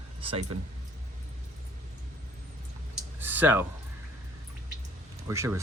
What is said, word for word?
siphon. So, where should we